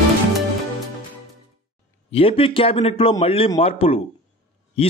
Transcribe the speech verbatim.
AP కేబినెట్లో మళ్లీ మార్పులు. ఈ